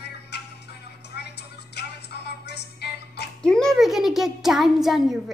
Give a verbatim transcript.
You're never gonna get diamonds on your wrist.